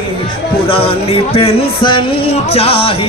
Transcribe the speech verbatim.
पुरानी पेंशन चाहिए।